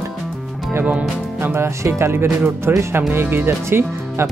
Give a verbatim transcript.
এবং আমরা সেই কালীবাড়ি রোড ধরে সামনে এগিয়ে যাচ্ছি।